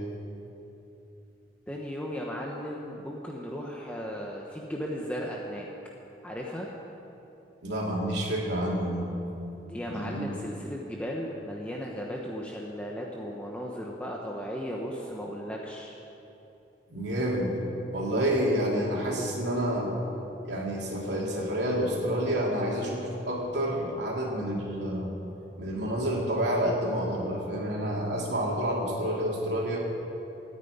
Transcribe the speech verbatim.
تاني يوم يا معلم ممكن نروح آه، في الجبال الزرقاء هناك، عارفها؟ لا، ما عنديش فكرة عنه ده. دي يا معلم سلسلة جبال مليانة غابات وشلالات ومناظر بقى طبيعية، بص ما اقولكش. جامد والله. يعني انا حاسس ان انا يعني سف- السفرية لاستراليا انا عايز اشوف اكتر عدد من ال- من المناظر الطبيعية على قد ما اقدر بقى، فاهم يعني؟ انا اسمع على طول عن استراليا استراليا